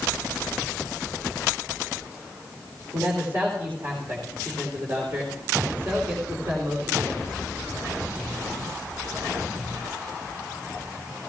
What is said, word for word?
And as a southeast aspect, she turns to the doctor, south gets the sun most of the day.